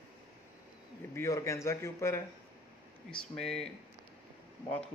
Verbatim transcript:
ये भी ऑर्गेन्जा के ऊपर है। इसमें बहुत